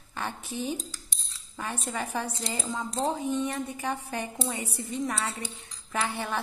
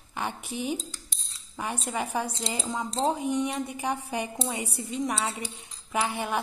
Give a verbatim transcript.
aqui, mas você vai fazer uma borrinha de café com esse vinagre para relaxar.